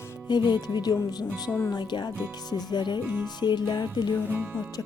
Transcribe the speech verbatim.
Evet, videomuzun sonuna geldik. Sizlere iyi seyirler diliyorum. Hoşça kalın.